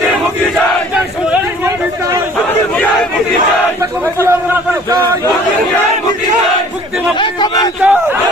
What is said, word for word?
मुक्ति